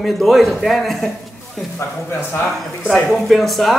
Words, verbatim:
Comer dois até, né? Pra compensar. Pra compensar.